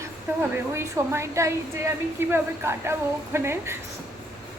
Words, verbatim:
থাকতে হবে। ওই সময়টাই যে আমি কিভাবে কাটাবো ওখানে